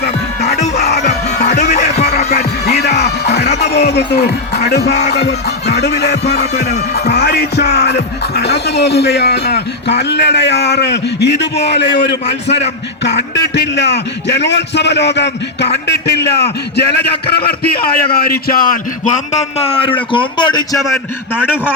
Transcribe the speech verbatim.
നടുഭാഗം നടുവിലെ പറമ്പൻ ഇതാ കടന്നു പോകുന്നു. നടുഭാഗവും നടുവിലെ പറമ്പന് കാരിച്ചാലും കടന്നു പോകുകയാണ്. കല്ലടയാറ് ഇതുപോലെ ഒരു മത്സരം കണ്ടിട്ടില്ല. ജലോത്സവ ലോകം കണ്ടിട്ടില്ല. ജലചക്രവർത്തിയായ കാരിച്ചാൽ വമ്പന്മാരുടെ കൊമ്പൊടിച്ചവൻ നടുഭാഗം